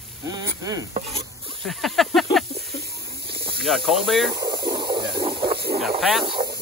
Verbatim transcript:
Mm-mm. You got a cold beer? Yeah. You got a Pabst?